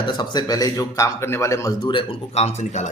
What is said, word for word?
तो सबसे पहले जो काम करने वाले मजदूर है उनको काम से निकाला।